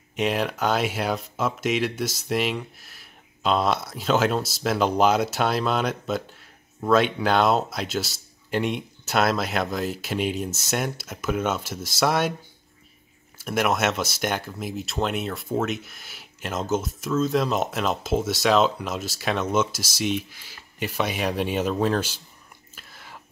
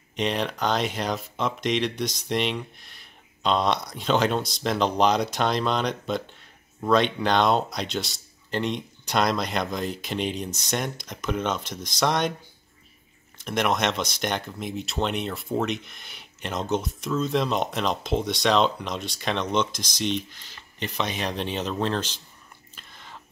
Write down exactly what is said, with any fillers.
and I have updated this thing. Uh, you know, I don't spend a lot of time on it, but right now I just, any time I have a Canadian cent, I put it off to the side, and then I'll have a stack of maybe twenty or forty, and I'll go through them, I'll, and I'll pull this out, and I'll just kind of look to see if I have any other winners.